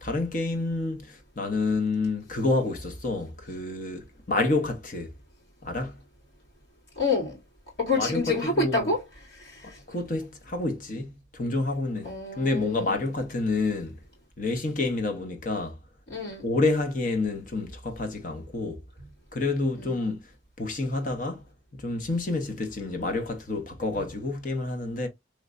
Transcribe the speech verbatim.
다른 게임 나는 그거 하고 있었어. 그 마리오 카트 알아? 어. 어 그걸 지금 지금 하고 있다고? 그것도 했, 하고 있지. 종종 하고 있네. 어... 근데 뭔가 마리오 카트는 레이싱 게임이다 보니까 응. 오래 하기에는 좀 적합하지가 않고 그래도 좀 복싱 하다가 좀 심심해질 때쯤 이제 마리오 카트로 바꿔가지고 게임을 하는데